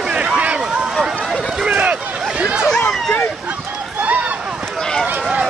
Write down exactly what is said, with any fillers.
Give me that camera! Give me that! You tore him, Jake!